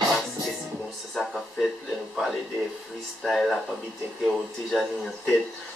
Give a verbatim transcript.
Paske si bon se sa ka fet, le nou pale de freestyle la, pa biten ke ou teja ni an tet.